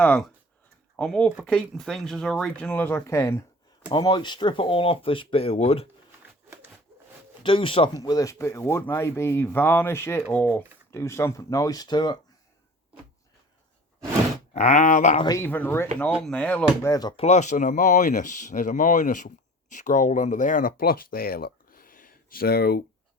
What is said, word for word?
So, I'm all for keeping things as original as I can. I might strip it all off this bit of wood, do something with this bit of wood, maybe varnish it or do something nice to it. Ah, that's even written on there. Look, there's a plus and a minus. There's a minus scrolled under there and a plus there, look. So,